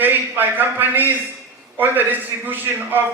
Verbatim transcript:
paid by companies on the distribution of